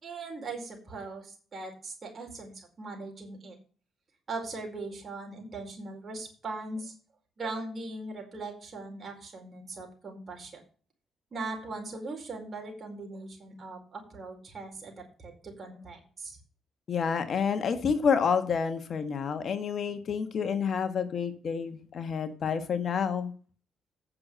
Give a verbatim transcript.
And I suppose that's the essence of managing it: observation, intentional response, grounding, reflection, action, and self compassion. Not one solution, but a combination of approaches adapted to context. Yeah, and I think we're all done for now. Anyway, thank you and have a great day ahead. Bye for now.